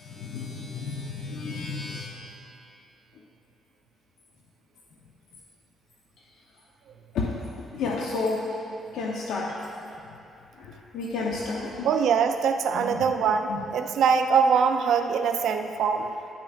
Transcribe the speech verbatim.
Yeah, so can start. We can start. Oh, yes, that's another one. It's like a warm hug in a scent form.